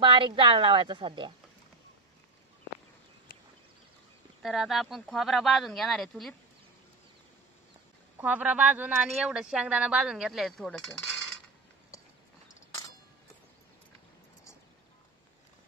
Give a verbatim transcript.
बारीक जाळ लावायचा सध्या. तर आता आपण खोबरा भाजून घेणार आहे चुलीत. खोबरा भाजून आणि एवढं शेंगदाणा भाजून घेतलंय थोडस.